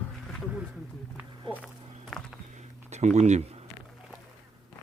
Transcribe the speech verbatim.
장군님.